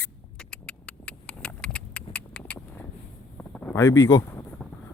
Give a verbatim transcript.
five B go.